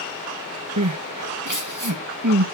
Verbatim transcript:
Mm. Mm.